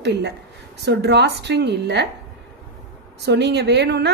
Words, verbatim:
இல்ல. So drawstring இல்ல. So நீங்க வேணும்னா